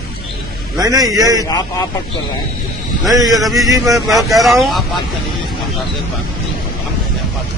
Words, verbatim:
नहीं नहीं ये आप आप बात कर रहे हैं। नहीं ये रवि जी मैं मैं कह रहा हूँ आप बात कर लीजिए।